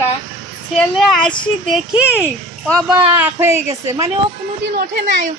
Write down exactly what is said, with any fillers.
ছেলে আসি দেখি অবাক হয়ে গেছে, মানে ও কোনোদিন ওঠে নাই।